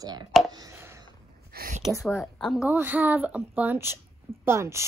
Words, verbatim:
there. Guess what? I'm gonna have a bunch, bunch